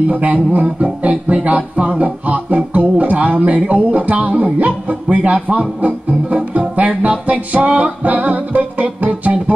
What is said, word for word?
Then we got fun, hot and cold time, any old time, yeah, we got fun. There's nothing sure than the big get rich and poor.